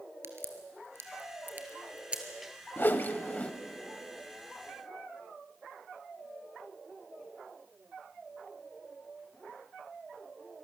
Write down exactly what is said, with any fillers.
(no speech)